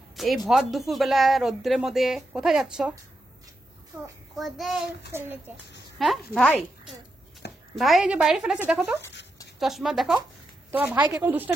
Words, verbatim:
এই ভর দুপুরবেলা রোদ্রের মধ্যে কোথায় যাচ্ছ? হ্যাঁ ভাই, ভাই এই যে বাইরে ফেলেছে, দেখো তো চশমা, দেখো তোমার ভাই কিরকম দুষ্ট